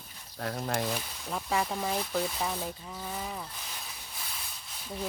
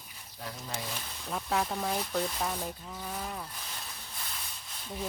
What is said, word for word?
ตาข้างในครับรับตาทำไมเปิดตาหน่อยค่ะไม่เห็น